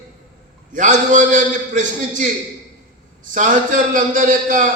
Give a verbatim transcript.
యాజమాన్యాన్ని ప్రశ్నించి సహచరులందరి యొక్క